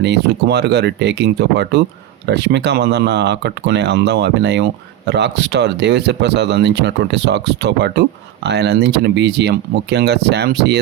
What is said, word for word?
అని సుకుమార్ గారి టేకింగ్తో పాటు రష్మిక మందన్న ఆకట్టుకునే అందం, అభినయం, రాక్ స్టార్ దేవిశ్రీ ప్రసాద్ అందించినటువంటి సాంగ్స్తో పాటు ఆయన అందించిన బీజిఎం, ముఖ్యంగా శామ్ సిఎస్